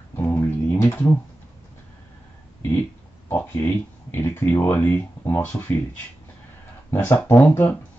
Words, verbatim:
um milímetro e ok, ele criou ali o nosso fillet. Nessa ponta